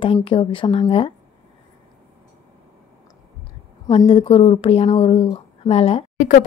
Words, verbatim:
Thank you அப்படி சொன்னாங்க. வந்ததுக்கு ஒரு உருப்படியான ஒரு வேலை. பிக்கப்